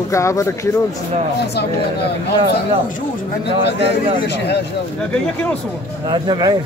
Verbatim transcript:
كعب هذا كيلو لا صاحبي انا نهار جوج ما عندنا ولا شي حاجه لا هي كيلو صور عندنا بعيد